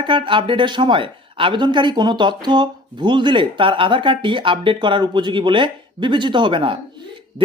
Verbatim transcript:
Card আপডেটের সময় আবেদনকারী কোনো তথ্য ভুল দিলে তার আধার কার্ডটি আপডেট করার উপযোগী বলে বিবেচিত হবে না।